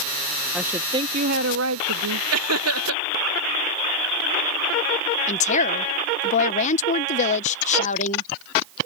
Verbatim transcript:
I should think you had a right to be. In terror, the boy ran toward the village, shouting,